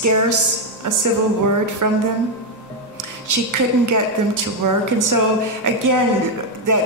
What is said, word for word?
scarce a civil word from them. She couldn't get them to work, and so again, that